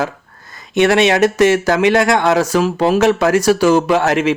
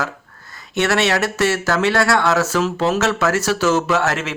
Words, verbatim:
இதனை அடுத்து தமிழக அரசும் பொங்கல் பரிசு தொகுப்பு அறிவிப்பு